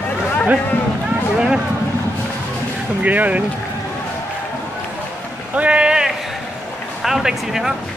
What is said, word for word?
Vamos ganhar, gente. Ok, เอาเด็กสีนะครับ